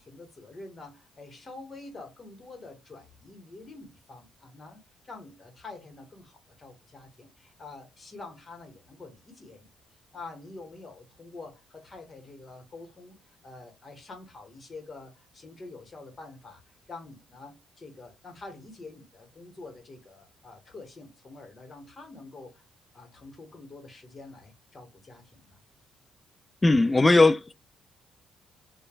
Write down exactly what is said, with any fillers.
权的责任呢，哎，稍微的更多的转移于另一方啊，那让你的太太呢更好的照顾家庭啊，希望她呢也能够理解你啊。你有没有通过和太太这个沟通，呃，来商讨一些个行之有效的办法，让你呢这个让她理解你的工作的这个啊特性，从而呢让她能够啊腾出更多的时间来照顾家庭呢？嗯，我们有。